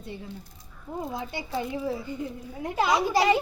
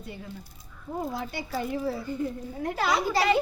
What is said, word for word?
ചെയ്യണം. ഓ വാട്ടെ കഴിവ്. എന്നിട്ട്